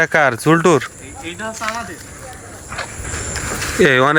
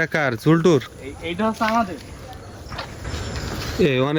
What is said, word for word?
কার ঝুলটুর এইটা হচ্ছে আমাদের এই